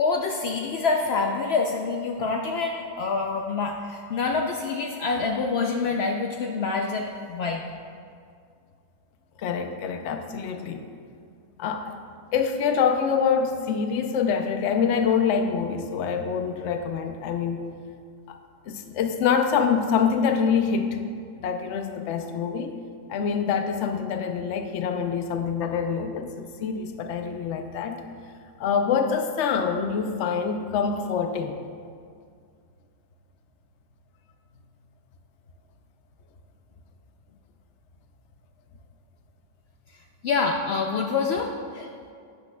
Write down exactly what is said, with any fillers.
Oh, the series are fabulous. I mean, you can't even. Uh, ma- none of the series I've ever watched in my life which could match that vibe. Correct, correct, absolutely. Uh, if you're talking about series, so definitely. I mean, I don't like movies, so I won't recommend. I mean, uh, it's it's not some something that really hit that you know is the best movie. I mean, that is something that I really like. Hiramandi is something that I really like. It's a series, but I really like that. Uh, what's a sound you find comforting? Yeah, uh, what was it?